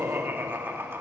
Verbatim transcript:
(no speech)